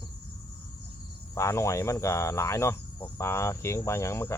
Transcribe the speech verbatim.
ปลาหน่อยมันก็หลายเนาะพวกปลาเข็งปลาหยังมันก็